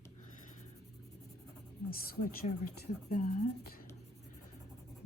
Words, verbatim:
I'll switch over to that.